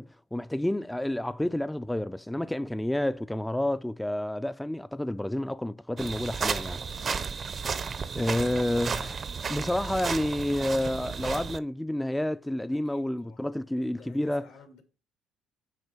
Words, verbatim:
ومحتاجين عقليه اللاعبين تتغير بس، انما كامكانيات وكمهارات وكاداء فني اعتقد البرازيل من اقوى المنتخبات اللي موجوده حاليا يعني. آه، بصراحه يعني آه، لو قعدنا نجيب النهايات القديمه والبطولات الكبي- الكبيره